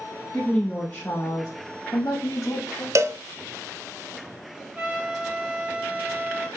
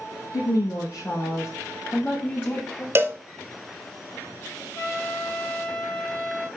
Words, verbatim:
Give me your child. I love you, Doctor.